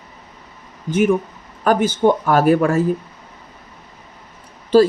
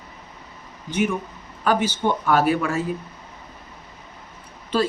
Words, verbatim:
Zero. अब इसको आगे बढ़ाइए तो